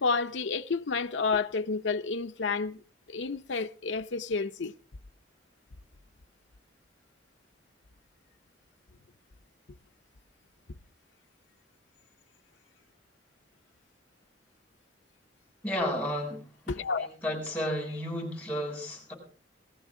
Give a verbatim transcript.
faulty equipment or technical inflan- inefficiency. Yeah, uh, that's a huge loss.